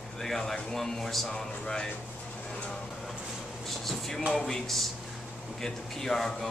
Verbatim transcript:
They got like one more song to write, and um, just a few more weeks, we'll get the P R going.